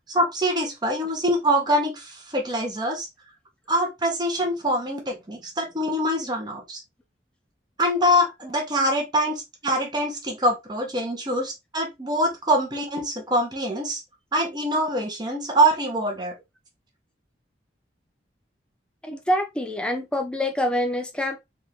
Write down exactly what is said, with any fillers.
Subsidies for using organic fertilizers or precision farming techniques that minimize runouts. And the, the carrot and, carrot and stick approach ensures that both compliance, compliance and innovations are rewarded. Exactly, and public awareness